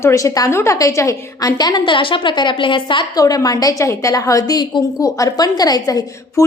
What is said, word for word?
थोडेसे तांदूळ टाकायचे आहे आणि त्यानंतर अशा प्रकारे आपल्या ह्या सात कवड्या मांडायच्या आहेत. त्याला हळदी कुंकू अर्पण करायचं आहे. फुल